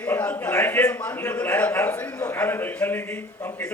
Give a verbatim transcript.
तो बुलाएंगे, हमने बुलाया था, कहा मैं परीक्षा नहीं दी, तो हम कैसे